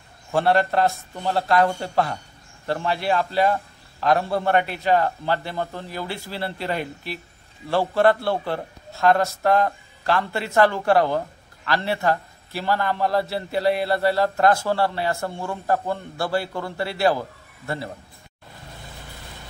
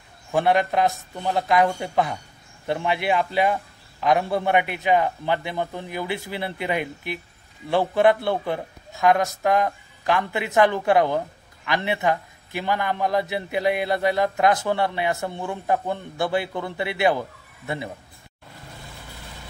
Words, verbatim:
होणारा त्रास तुम्हाला काय होते पहा। तर माझे आपल्या आरंभ मराठीच्या माध्यमातून एवढीच विनंती राहील की लवकरात लवकर हा रस्ता काम तरी चालू करावं, अन्यथा किमान आम्हाला जनतेला यायला जायला त्रास होणार नाही असं मुरुम टाकून दबाई करून तरी द्यावं। धन्यवाद।